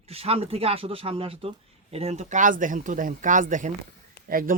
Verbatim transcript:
একটু সামনে থেকে আসো তো, সামনে আসো তো। এটা দেখেন তো কাজ, দেখেন তো, দেখেন কাজ দেখেন, একদম